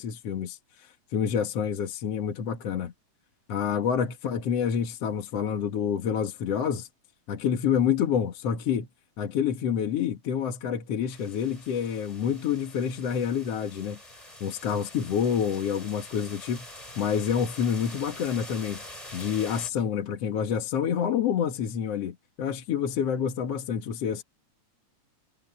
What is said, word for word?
esses filmes. Filmes de ações assim é muito bacana. Ah, agora que, fa- que nem a gente estávamos falando do Velozes e Furiosos, aquele filme é muito bom, só que aquele filme ali tem umas características dele que é muito diferente da realidade, né? Uns carros que voam e algumas coisas do tipo, mas é um filme muito bacana também, de ação, né? Para quem gosta de ação, e rola um romancezinho ali. Eu acho que você vai gostar bastante, você